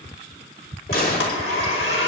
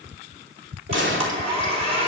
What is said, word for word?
(no speech)